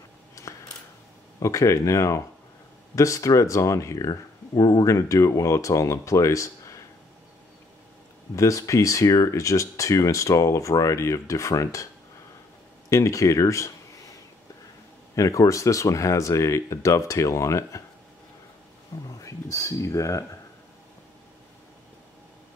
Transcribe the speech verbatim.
Okay, now this thread's on here. We're, we're going to do it while it's all in place. This piece here is just to install a variety of different indicators. And of course this one has a, a dovetail on it. I don't know if you can see that.